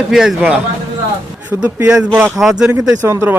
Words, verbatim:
পেঁয়াজ বড়া, শুধু পেঁয়াজ বড়া খাওয়ার জন্য কিন্তু এই চন্দ্র